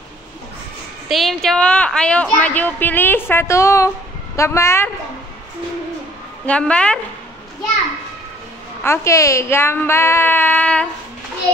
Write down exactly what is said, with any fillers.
Tim cowok, ayo ya. Maju pilih satu gambar. Gambar? Ya. Oke, gambar.